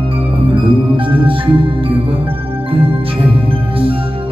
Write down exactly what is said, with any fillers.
Of losers who give up the chase.